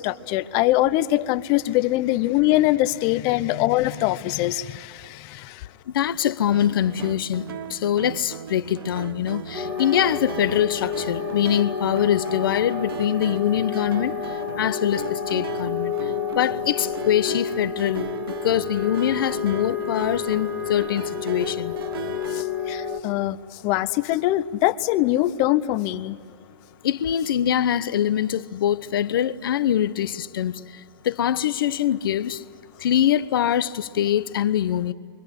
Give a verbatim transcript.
structured. I always get confused between the union and the state and all of the offices. That's a common confusion. So let's break it down. You know, India has a federal structure, meaning power is divided between the union government as well as the state government. But it's quasi federal because the union has more powers in certain situations. Uh, Quasi federal? That's a new term for me. It means India has elements of both federal and unitary systems. The constitution gives clear powers to states and the union.